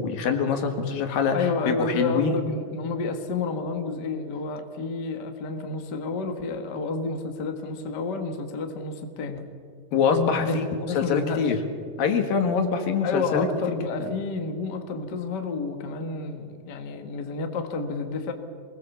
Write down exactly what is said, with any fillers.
ويخلّوا مثلًا خمستاشر حلقة أيوه، أيوه، بيبقوا ده قصدك حلوين. إن هُم بيقسّموا رمضان جزئين، اللي هو في أفلام في النُص الأول وفي أو قصدي مسلسلات في النُص الأول ومسلسلات في النُص التاني، وأصبح في عشان الناس ما مسلسلات تزهقش. كتير، حقيقي فعلًا هو أصبح في أيوه مسلسلات كتير أكتر بقى جدًا. في نجوم أكتر بتظهر، وكمان يعني ميزانيات أكتر بتدّفع.